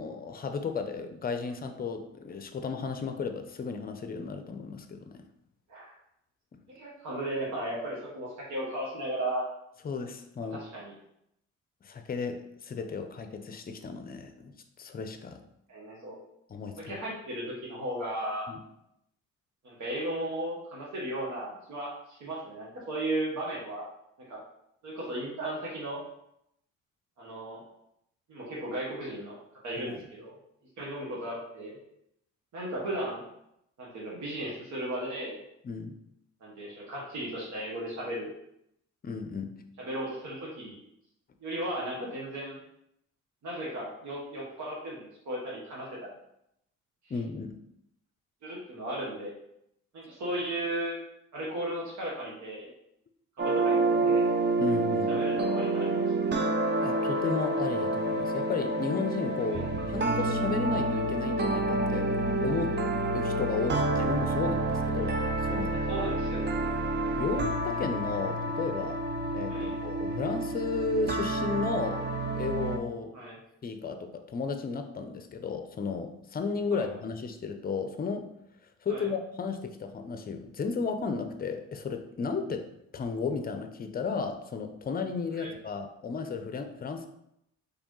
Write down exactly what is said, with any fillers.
ハブとかで外人さんとしこたま話しまくればすぐに話せるようになると思いますけどね。ハブでね、やっぱりそこを酒を交わしながら。そうです。確かに。酒で全てを解決してきたので、ちょっとそれしか思いつかない。酒入ってる時の方が、うん、なんか英語も話せるような気はしますね。なんかそういう場面は、なんか、それこそインターン先の、あの、にも結構外国人の方いるんですけど、一緒に飲むことあって、なんか普段、なんていうんだろう、ビジネスする場で、うん、なんていうんでしょう、かっちりとした英語で喋る、うんうん、喋ろうとするときよりは、なんか全然、なぜかよ酔っ払ってるのに聞こえたり話せたりするっていうのはあるんで、なんかそういうアルコールの力借りて、ハブとか言って喋るのもありかなと思います。とてもありだと思います。やっぱり日本人こう、ちゃんと喋れないといけないんじゃないかって思う人が多いし、自分もそうなんですけど、そうなんですよ。ヨーロッパ圏の、例えば、えー、フランス出身の英語スピーカーとか友達になったんですけど、そのさんにんぐらいで話してると、そのそいつが話してきた話全然わかんなくて、えそれなんて単語みたいなの聞いたら、その隣にいるやつが、お前それフランス